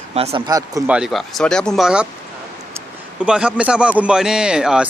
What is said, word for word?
มาสัมภาษณ์คุณบอยดีกว่าสวัสดีครับคุณบอยครับคุณบอยครับไม่ทราบว่าคุณบอยนี่